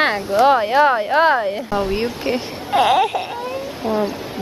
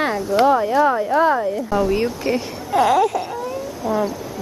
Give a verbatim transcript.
Ôi ôi ôi. Bầu yêu kìa.